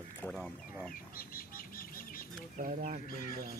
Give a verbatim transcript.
Ram Ram